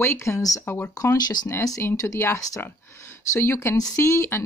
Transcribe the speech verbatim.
awakens our consciousness into the astral. So you can see and